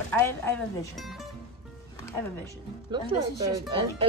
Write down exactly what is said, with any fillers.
I have, I have a vision. I have a vision. Looks and like this is just